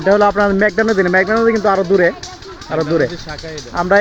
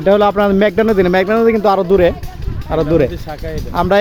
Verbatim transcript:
এটা হলো আপনার মেঘনা নদী, মেঘনা নদী কিন্তু আরো দূরে, আরো দূরে আমরা